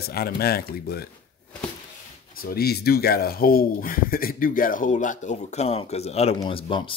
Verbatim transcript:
automatically, but so these do got a whole they do got a whole lot to overcome because the other ones bump